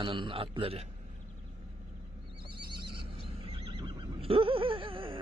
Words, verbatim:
atları.